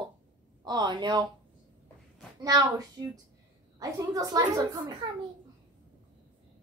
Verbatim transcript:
Oh no. Now shoot. I think the slimes are coming. coming.